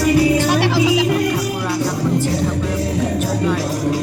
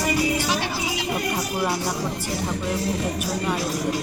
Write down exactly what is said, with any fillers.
ঠাকুর রান্না করছে ঠাকুরের ভোগের জন্য আর